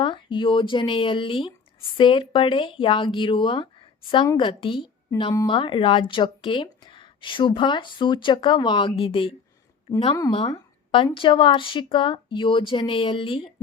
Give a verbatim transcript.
ಯೋಜನೆಯಲ್ಲಿ ಸೇರ್ಪಡೆಯಾಗಿರುವ ಸಂಗತಿ ನಮ್ಮ ರಾಜ್ಯಕ್ಕೆ ಶುಭ ಸೂಚಕವಾಗಿದೆ. ನಮ್ಮ ಪಂಚವಾರ್ಷಿಕ ಯೋಜನೆಯಲ್ಲಿ